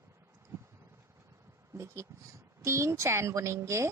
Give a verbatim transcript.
देखिए तीन चैन बुनेंगे